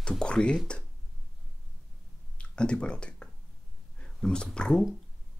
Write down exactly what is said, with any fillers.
to create antibiotic. We must brew